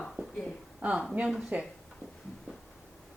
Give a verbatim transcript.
예. 어, 명세.